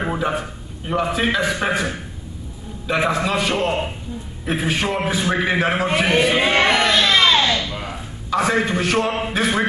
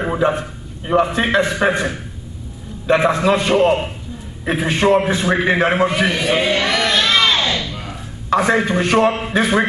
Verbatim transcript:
that you are still expecting that has not shown up, it will show up this week in the name of Jesus. I said it will show up this week.